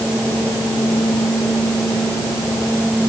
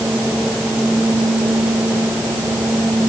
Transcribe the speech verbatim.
(no speech)